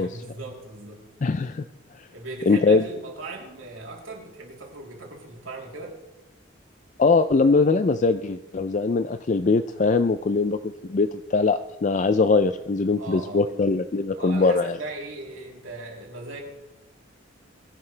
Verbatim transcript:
بالظبط بالظبط. انت بتحب اكل المطاعم اكتر؟ بتحب تخرج تاكل في المطاعم وكده؟ اه لما بلاقي مزاجي، لو زهقان من اكل البيت فاهم، وكل يوم باكل في البيت وبتاع، لا انا عايز اغير، انزل يوم في اه الاسبوع كده ولا اتنين اكل اه على بره حسب يعني. بقى ايه انت، مزاج.